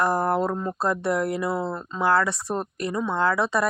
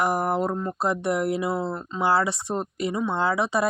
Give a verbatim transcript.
ಅವ್ರ ಮುಖದ ಏನೋ ಮಾಡಿಸೋ ಏನೋ ಮಾಡೋ ಥರ